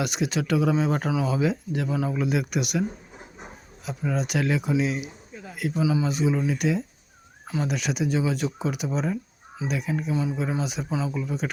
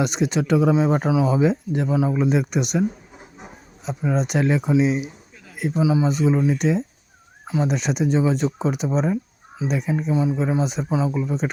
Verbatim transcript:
আজকে চট্টগ্রামে পাঠানো হবে যে পোনাগুলো দেখতেছেন। আপনারা চাইলে এখনই এই পোনা মাছগুলো নিতে আমাদের সাথে যোগাযোগ করতে পারেন। দেখেন কেমন করে মাছের পোনাগুলো প্যাকেট